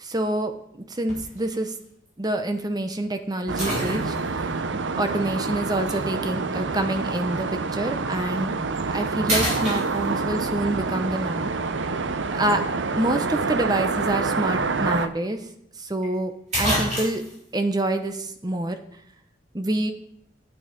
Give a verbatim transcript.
So, since this is the information technology age, automation is also taking uh, coming in the picture, and I feel like smartphones will soon become the norm. Uh, Most of the devices are smart nowadays, so and people enjoy this more. We